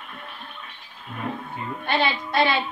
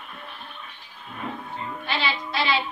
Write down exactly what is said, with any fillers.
Eren, Eren.